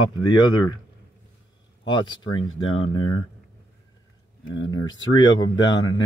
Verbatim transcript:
Top of the other hot springs down there, and there's three of them down in there.